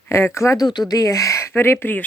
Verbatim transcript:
Кладу туди перепрівши